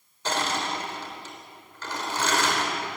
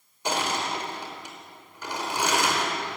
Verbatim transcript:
(no speech)